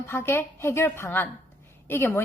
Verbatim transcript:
파괴 해결 방안. 이게 뭐냐?